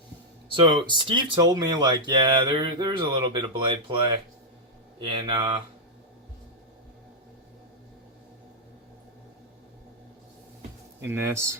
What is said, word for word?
So Steve told me, like, yeah, there there's a little bit of blade play in uh in this.